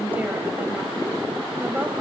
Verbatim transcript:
There,